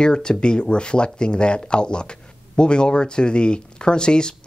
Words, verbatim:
appear to be reflecting that outlook. Moving over to the currencies,